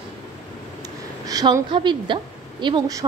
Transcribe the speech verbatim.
সংখ্যাবিদ্যা এবং